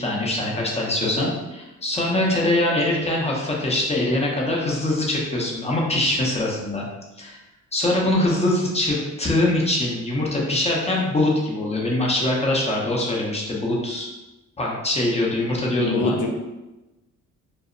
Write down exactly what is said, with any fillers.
tane, üç tane kaç tane istiyorsan. Sonra tereyağı erirken hafif ateşte eriyene kadar hızlı hızlı çırpıyorsun ama pişme sırasında. Sonra bunu hızlı hızlı çırptığın için yumurta pişerken bulut gibi oluyor. Benim aşçı bir arkadaş vardı, o söylemişti. Bulut, bak şey diyordu, yumurta diyordu buna. Bulut